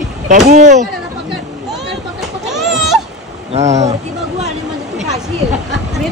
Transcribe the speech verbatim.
Tabu. Nah.